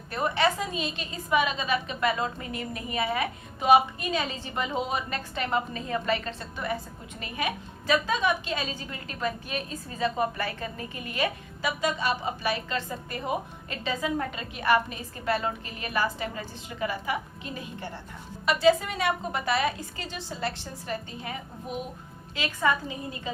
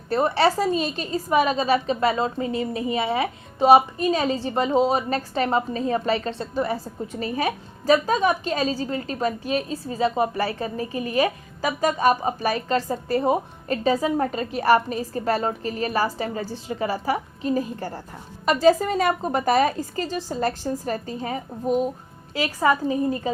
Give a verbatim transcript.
सकते हो। ऐसा नहीं है कि इस बार अगर आपके बैलॉट में नेम नहीं आया है तो आप इनएलिजिबल हो और नेक्स्ट टाइम आप नहीं अप्लाई कर सकते हो, ऐसा कुछ नहीं है। जब तक आपकी एलिजिबिलिटी बनती है इस वीज़ा को अप्लाई करने के लिए तब तक आप अप्लाई कर सकते हो। इट डजेंट मैटर कि आपने इसके बैलॉट के लिए लास्ट टाइम रजिस्टर करा था कि नहीं करा था। अब जैसे मैंने आपको बताया इसके जो सिलेक्शंस रहती हैं वो एक साथ नहीं निकल